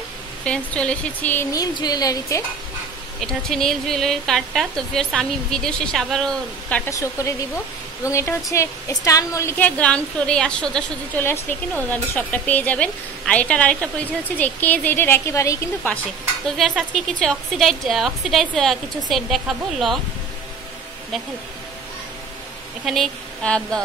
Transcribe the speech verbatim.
Friends चले एसेছি নীল জুয়েলারিতে। এটা হচ্ছে নীল জুয়েলারির কার্ডটা। তো ভিউয়ার্স আমি ভিডিও শেষে আবারও কার্ডটা শো করে দিব। এবং এটা হচ্ছে স্টান মল্লিকা গ্রাউন্ড ফ্লোরে আর সোজাসুজি চলে আসলে কিন্তু ওখানে সবটা পেয়ে যাবেন। আর এটার আরেকটা পরিচয় হচ্ছে যে কে জেড এর একেবারেই কিন্তু পাশে। তো ভিউয়ার্স আজকে কিছু অক্সিডাইজ অক্সিডাইজ কিছু সেট দেখাবো লং। দেখেন এখানে